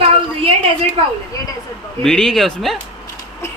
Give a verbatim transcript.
ये desert bowl है, ये डेजर्ट बाउल। बीड़ी है क्या उसमें?